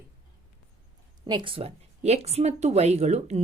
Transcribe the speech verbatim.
next one, X ಮತ್ತು ವೈಗಳು